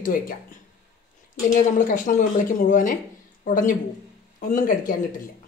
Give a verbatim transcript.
എടുത്ത് വയ്ക്കാം, ഇല്ലെങ്കിൽ നമ്മൾ കഷ്ണം വീഴുമ്പോഴേക്കും മുഴുവനെ ഉടഞ്ഞു പോവും, ഒന്നും കടിക്കാൻ കിട്ടില്ല.